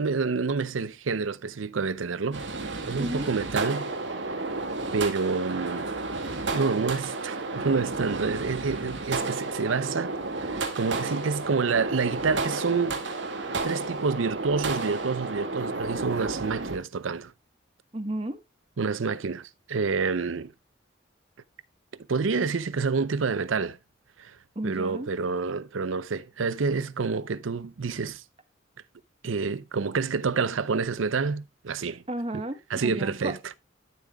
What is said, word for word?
No, no me sé el género específico de tenerlo. Es un poco metal, pero mm, no, no es, no es tanto. Es, es- es- es que se, se basa, como que sí, es como la, la guitarra, que son tres tipos virtuosos, virtuosos, virtuosos, pero sí son unas máquinas tocando, Ujú. unas máquinas. Em, podría decirse que es algún tipo de metal, pero, Ujú. pero, pero no lo sé. ¿Sabes qué? Es como que tú dices, eh, como crees que tocan los japoneses metal, así, Ajá. así de Ya. perfecto.